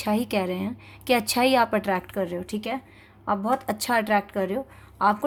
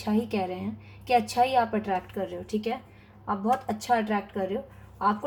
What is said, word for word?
अच्छा ही कह रहे हैं कि अच्छा ही आप अट्रैक्ट कर रहे हो, ठीक है, आप बहुत अच्छा अट्रैक्ट कर रहे हो। आपको